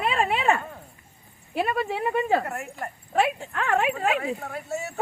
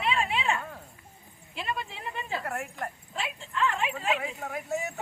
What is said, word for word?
நேரா நேரா என்ன கொஞ்சம் என்ன கொஞ்சம் ரைட்ல ரைட் ஆ ரைட் ரைட் ரைட்ல ரைட்ல